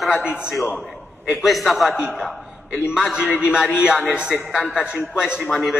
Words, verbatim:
tradizione e questa fatica. E l'immagine di Maria nel settantacinquesimo anniversario